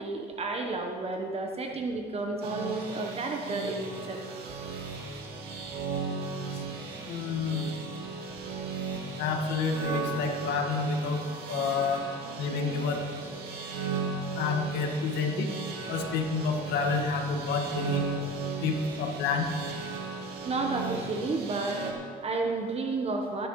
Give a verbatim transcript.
I love when the setting becomes almost a character in itself. Mm, absolutely, it's like traveling without uh, leaving your anchor, isn't it? Uh, speaking of travel, have you got any trip uh, planned? Not officially, but I am dreaming of one.